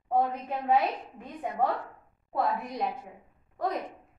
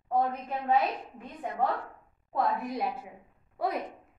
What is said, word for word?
or we can write this about quadrilateral. Okay,